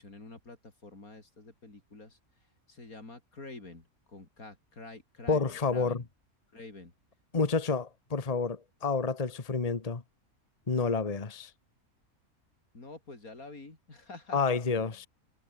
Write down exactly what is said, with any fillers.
en una plataforma de estas de películas. Se llama Craven, con K, Cry, Por Craven, favor, Craven, Craven. muchacho, por favor, ahórrate el sufrimiento. No la veas. No, pues ya la vi. Ay, Dios.